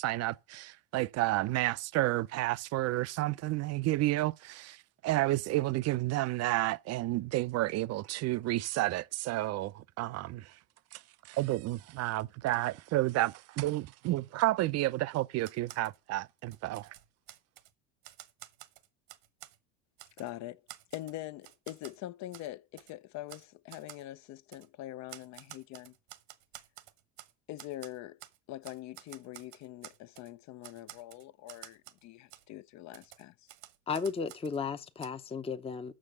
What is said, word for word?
sign up like a master password or something they give you. And I was able to give them that, and they were able to reset it. So um, I didn't have that. So that they will probably be able to help you if you have that info. Got it. And then is it something that if if I was having an assistant play around in my HeyGen, is there like on YouTube where you can assign someone a role, or do you have to do it through LastPass? I would do it through LastPass and give them